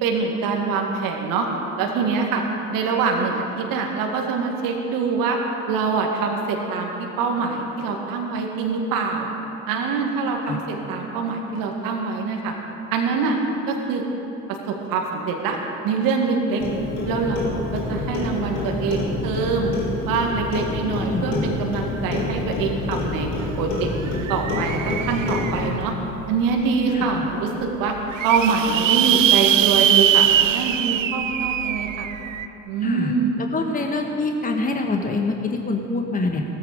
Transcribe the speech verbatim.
เป็นเหมือนการวางแผนเนาะ แล้วทีเนี้ยค่ะ ในระหว่าง หนึ่ง อาทิตย์อะ เราก็จะมาเช็กดูว่า เราอะทำเสร็จตามที่เป้าหมายที่เราตั้งไว้จริงหรือเปล่า อา ถ้าเราทำเสร็จตามเป้าหมายที่เราตั้งไว้น่ะค่ะ อันนั้นน่ะก็คือประสบความสำเร็จแล้วในเรื่องเล็ก ๆ แล้วเราก็จะให้รางวัลตัวเองเพิ่มบ้างเล็ก ๆ น้อย ๆ เพื่อเป็นกำลังใจให้ตัวเองทำในพรอเจกต์ต่อไป ขั้น ๆ ต่อไปเนาะ อันเนี้ยดีค่ะ รู้สึกว่าเป้าหมายมันไม่อยู่ไกลตัวดีค่ะ ได้ดี ชอบ ชอบจังเลยค่ะ อืค่ะ ม แล้วก็ในเรื่องที่การให้รางวัลตัวเองเมื่อกี้ที่คุณพูดมาเนี่ย